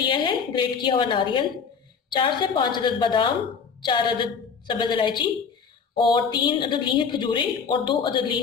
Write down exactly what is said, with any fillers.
लिया है, ग्रेट किया हुआ नारियल, चार से पांच अदद बादाम, चार अदद सब्ज इलायची और तीन अदद ली है खजूरें और दो अदद ली